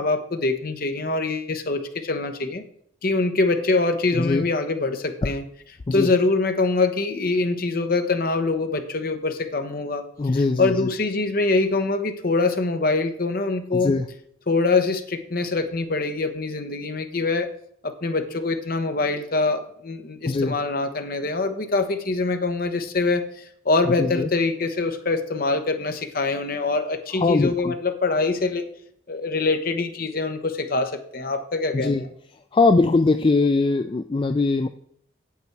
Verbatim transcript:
माँ-बाप को देखनी चाहिए और ये सोच के चलना चाहिए कि उनके बच्चे और चीज़ों में भी जी, आगे बढ़ सकते हैं। तो जी, ज़रूर मैं कहूँगा कि इ इन चीज़ों का तनाव लोगों बच्चों के ऊपर से कम होगा। जी, जी, और जी, दूसरी चीज़ मैं यही कहूँगा कि थोड़ा-सा मोबाइल को ना उनको जी, थोड़ा-सी स्ट्रिक्टनेस रखनी पड़ेगी अपनी ज़िंदगी में कि वह अपने बच्चों को इतना मोबाइल का उम, जी, इस्तेमाल ना करने दें और भी काफ़ी चीज़ें मैं कहूँगा जिससे वह और जी, बेहतर जी। तरीके से उसका इस्तेमाल करना सिखाएँ उन्हें और अच्छी हाँ, चीज़ों को बिल्कुल। मतलब पढ़ाई से ले अ, रिलेटेड ही चीज़ें उनको सिखा सकते हैं। आपका क्या जी। कहना है? हाँ, बिल्कुल देखिए ये म मैं भी